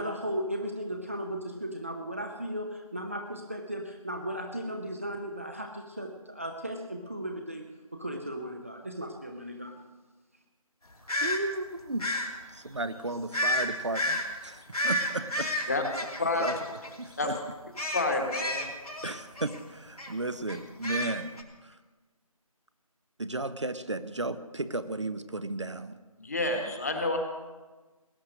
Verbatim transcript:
to hold everything accountable to Scripture. Not what I feel, not my perspective, not what I think I'm designing, but I have to uh, test and prove everything according to the Word of God. This is my spiel, man of God. Somebody call the fire department. That's fire. That's fire. Listen, man. Did y'all catch that? Did y'all pick up what he was putting down? Yes, I know.